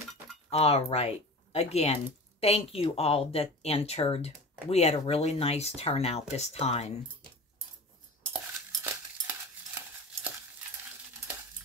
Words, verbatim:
All right. Again, thank you all that entered. We had a really nice turnout this time.